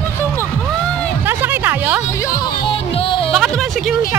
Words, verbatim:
Sumakay! Sasakay tayo? Ayoko, no! Baka tumalsik yung